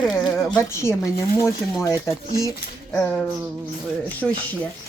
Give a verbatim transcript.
Взагалі ми не можемо, этот, і е, що ще?